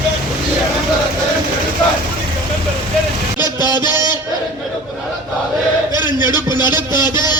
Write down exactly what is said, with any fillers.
തെരഞ്ഞെടുപ്പ് നടത്താതെ